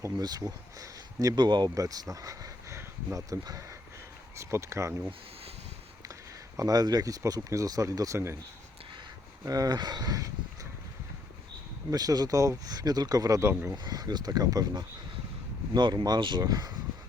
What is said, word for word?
pomysłu nie była obecna na tym spotkaniu, a nawet w jakiś sposób nie zostali docenieni. Myślę, że to nie tylko w Radomiu jest taka pewna norma, że